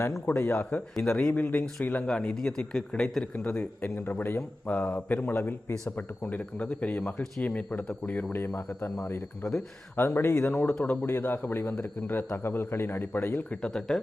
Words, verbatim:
நன்கொடையாக இந்த ரீபில்டிங் ஸ்ரீலங்கா நிதியத்திற்கு கிடைத்திருக்கின்றது என்கின்ற விடயம் பெருமளவில் பேசப்பட்டு கொண்டிருக்கின்றது. பெரிய மகிழ்ச்சியை ஏற்படுத்தக்கூடிய ஒரு விடயமாகத்தான் மாறியிருக்கின்றது. அதன்படி இதனோடு தொடர்புடையதாக வெளிவந்திருக்கின்ற தகவல்களின் அடிப்படையில் கிட்டத்தட்ட